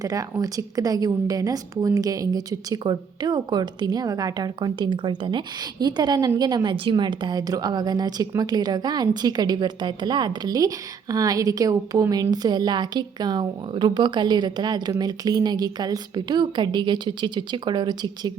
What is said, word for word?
ಥರ ಚಿಕ್ಕದಾಗಿ ಉಂಡೆನ ಸ್ಪೂನ್ಗೆ ಹಿಂಗೆ ಚುಚ್ಚಿ ಕೊಟ್ಟು ಕೊಡ್ತೀನಿ. ಅವಾಗ ಆಟ ಆಡ್ಕೊಂಡು ತಿನ್ಕೊಳ್ತಾನೆ. ಈ ಥರ ನನಗೆ ನಮ್ಮ ಅಜ್ಜಿ ಮಾಡ್ತಾಯಿದ್ರು. ಆವಾಗ ನಾವು ಚಿಕ್ಕ ಮಕ್ಕಳಿರುವಾಗ ಹಂಚಿ ಕಡಿ ಬರ್ತಾಯಿತ್ತಲ್ಲ, ಅದರಲ್ಲಿ ಇದಕ್ಕೆ ಉಪ್ಪು ಮೆಣಸು ಎಲ್ಲ ಹಾಕಿ ರುಬ್ಬೋ ಕಲ್ಲು ಇರುತ್ತಲ್ಲ ಅದ್ರ ಮೇಲೆ ಕ್ಲೀನಾಗಿ ಕಲಿಸ್ಬಿಟ್ಟು ಕಡ್ಡಿಗೆ ಚುಚ್ಚಿ ಚುಚ್ಚಿ ಕೊಡೋರು ಚಿಕ್ಕ ಚಿಕ್ಕ